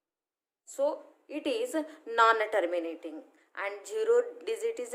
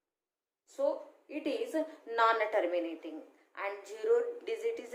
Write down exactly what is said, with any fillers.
So it is non-terminating, and zero digit is